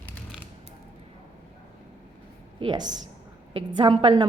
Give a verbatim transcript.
Yes. Example number